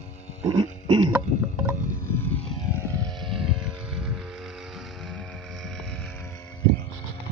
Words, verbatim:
(no speech)